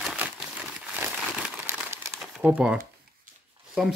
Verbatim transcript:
Опа. Сам